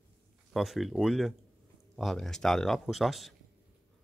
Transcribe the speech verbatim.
påfyldt olie og har været startet op hos os.